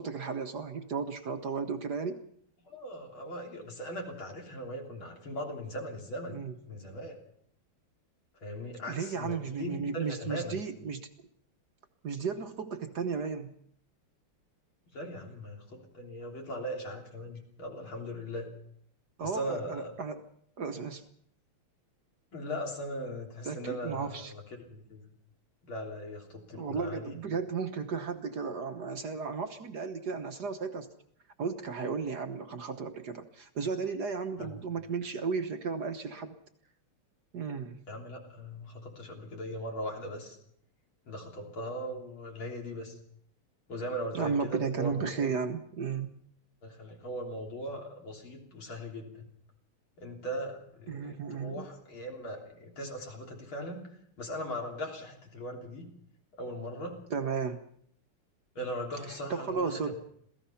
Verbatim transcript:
فترتك الحاليه صح؟ جبت برضه شوكولاته وورد وكده يعني؟ اه هو أيوة، بس انا كنت عارفها، انا وهي كنا عارفين بعض من زمن الزمن، مم. من زمان. فاهمني؟ ليه يا عكس عم؟ م- مش دي مختلفه مش مش تماما. دي مش دي مش دي يا ابني خطوبتك التانيه باين؟ لا يا عم، الخطوبه التانيه وبيطلع لها اشاعات كمان، يلا الحمد لله. بس اه انا انا انا انا اسف اسف. لا، اصل انا تحس ان لكن ما انا اعرفش. وكيل كده. لا لا، هي خطوبتي الاولى والله بجد عادي. بجد ممكن يكون حد كده. انا سا- ما اعرفش مين اللي قال لي كده. انا اصل انا ساعتها است- قلت كان هيقول لي يا عم لو كان خاطر قبل كده. بس هو قال لي لا يا عم ده لا الموضوع ما كملش قوي عشان كده ما قالش لحد. امم يا عم لا، ما خطبتش قبل كده، هي مره واحده بس اللي خطبتها، واللي هي دي بس. وزي ما انا قلت يا لك عم ربنا كده، هو يتمم بخير يا الموضوع، عم. امم الله يخليك، هو الموضوع بسيط وسهل جدا. انت تروح يا اما تسال صاحبتها دي فعلا، بس انا ما ارجحش حته الورد دي اول مره. تمام. اللي رجحه طب الصراحه ان هي خلاص. كانت